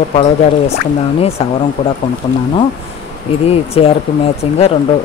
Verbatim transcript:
పొడవు దారి వేసుకుందామని సవరం కూడా కొనుక్కున్నాను. ఇది చీరకు మ్యాచింగ్గా రెండు